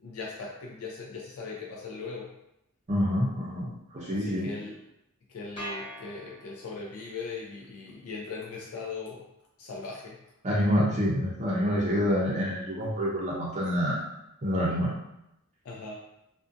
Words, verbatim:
ya está, que ya se, ya se sabe qué pasa luego. Ajá, ajá. Pues sí, Así que sí. él, que él, que, que él sobrevive y, y- y entra en un estado salvaje. Animal, sí. El animal se queda en el Yukón, por ahí por la montaña del animal. Ajá.